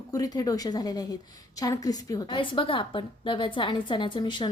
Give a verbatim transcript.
कुरकुरीत हे डोसे झालेले आहेत, छान क्रिस्पी होतात. बघा आपण रव्याचं आणि चण्याचं मिश्रण